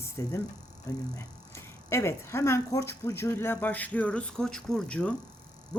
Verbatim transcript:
istedim önüme. Evet, hemen Koç burcuyla başlıyoruz. Koç burcu